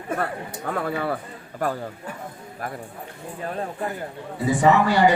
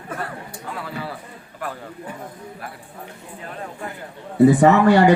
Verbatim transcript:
இந்த சாமியாடு